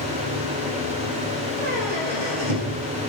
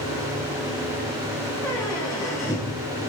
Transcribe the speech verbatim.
(no speech)